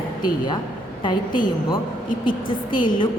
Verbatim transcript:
Set ചെയ്യുക. Tight ചെയ്യുമ്പോൾ ഈ പിച്ച് സ്കെയിലിൽ